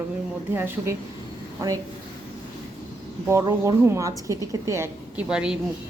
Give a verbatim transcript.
গরমের মধ্যে আসলে অনেক বড় বড় মাছ খেতে খেতে একেবারেই মুখ